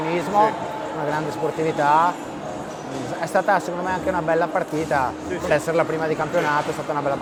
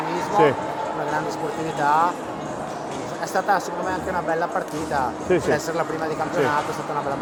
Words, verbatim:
Sì. Una grande sportività, è stata secondo me anche una bella partita, sì, per sì. essere la prima di campionato, sì. è stata una bella partita.